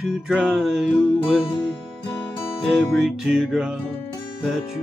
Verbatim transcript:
to dry away every teardrop that you